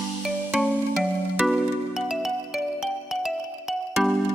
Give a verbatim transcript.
(no speech)